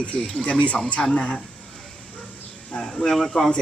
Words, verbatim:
อีกทีมันจะมีสองชั้นนะฮะเมื่อมากรองเสร็จ